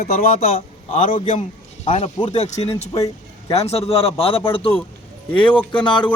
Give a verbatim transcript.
తర్వాత ఆరోగ్యం ఆయన పూర్తిగా క్షీణించిపోయి క్యాన్సర్ ద్వారా బాధపడుతూ ఏ ఒక్కనాడు